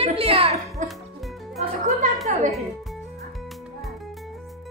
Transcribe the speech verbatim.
player কতক্ষণ থাকতে হবে